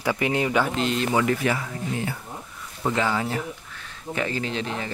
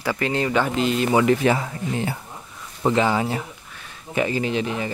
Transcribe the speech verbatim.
Tapi ini udah dimodif ya, ini ya pegangannya kayak gini jadinya guys.